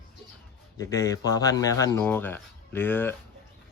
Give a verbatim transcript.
อยากได้พ่อพันธุ์แม่พันธุ์หนูกะหรือ